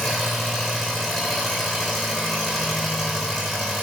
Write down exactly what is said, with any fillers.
(no speech)